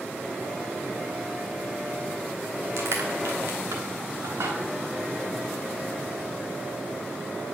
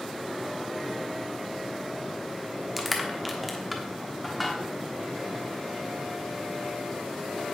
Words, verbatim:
(no speech)